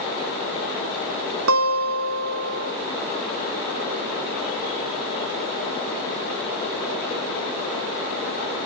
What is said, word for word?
(no speech)